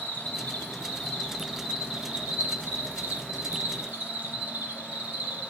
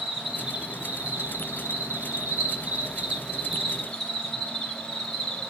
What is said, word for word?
(no speech)